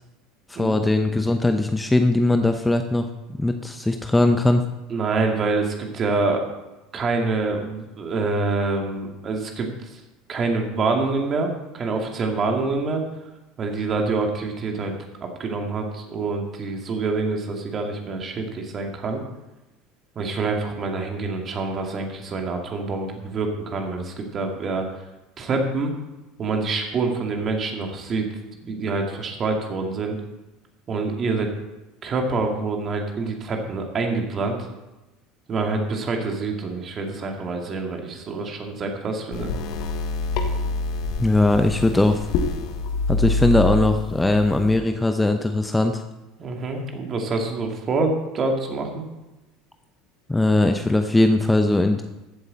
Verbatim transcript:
Vor den gesundheitlichen Schäden, die man da vielleicht noch mit sich tragen kann? Nein, weil es gibt ja keine, ähm, also es gibt keine Warnungen mehr, keine offiziellen Warnungen mehr, weil die Radioaktivität halt abgenommen hat und die so gering ist, dass sie gar nicht mehr schädlich sein kann. Und ich will einfach mal dahin gehen und schauen, was eigentlich so eine Atombombe bewirken kann, weil es gibt da ja Treppen, wo man die Spuren von den Menschen noch sieht, wie die halt verstreut worden sind. Und ihre Körper wurden halt in die Treppen eingebrannt, die man halt bis heute sieht. Und ich werde es einfach mal sehen, weil ich sowas schon sehr krass finde. Ja, ich würde auch, also ich finde auch noch ähm, Amerika sehr interessant. Mhm. Und was hast du so vor, da zu machen? Äh, ich will auf jeden Fall so in